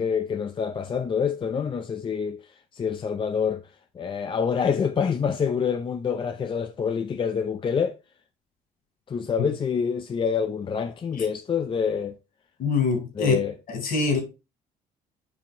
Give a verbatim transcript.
que, que nos está pasando esto, ¿no? No sé si, si El Salvador eh, ahora es el país más seguro del mundo gracias a las políticas de Bukele. ¿Tú sabes si, si hay algún ranking de estos? De, Mm, de... eh, sí,